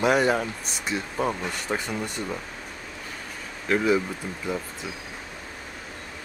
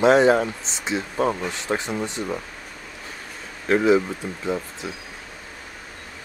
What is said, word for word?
Mariański pomóż, tak się nazywa. Ja lubię ten prawdy.